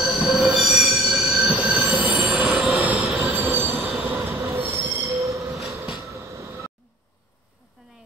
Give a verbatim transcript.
(no speech)